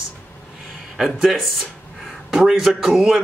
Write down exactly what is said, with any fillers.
And this brings a glimmer